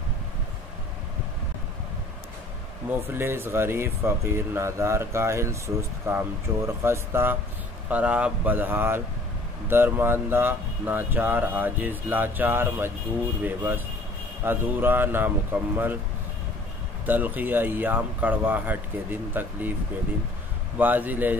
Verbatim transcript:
मुफलिस, गरीब, फ़कीर, नादार, काहिल, सुस्त, कामचोर, खस्ता, खराब, बदहाल, दरमांदा, नाचार, आजिज, लाचार, मजबूर, बेबस, अधूरा, नामुकम्मल, तलखी, अय्याम, कड़वाहट के दिन, तकलीफ के दिन, बाजी ले